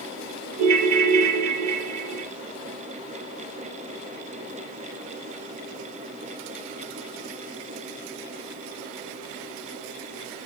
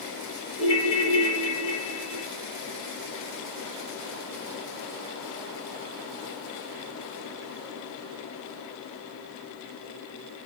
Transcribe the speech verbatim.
(no speech)